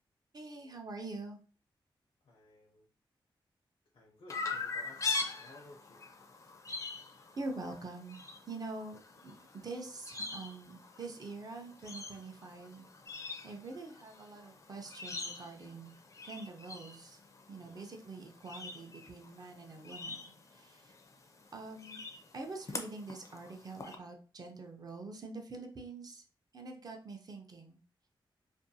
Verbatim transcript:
Hey, how are you? I'm I'm good. Thank you for asking. How about you? You're welcome. You know, this um this era, twenty twenty-five, I really have a lot of question regarding gender roles, you know, basically equality between man and a woman. Um, I was reading this article about gender roles in the Philippines, and it got me thinking.